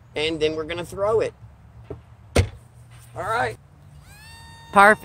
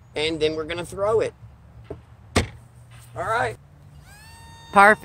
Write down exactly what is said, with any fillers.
and then we're going to throw it. All right. Perfect.